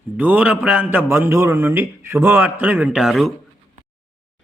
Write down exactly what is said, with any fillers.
దూర ప్రాంత బంధువుల నుండి శుభవార్తలు వింటారు.